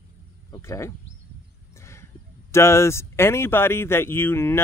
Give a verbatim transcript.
Okay. Does anybody that you know